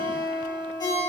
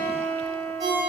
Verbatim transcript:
(no speech)